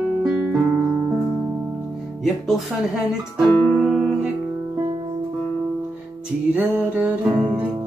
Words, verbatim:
يبطل هنتأنك تيراراري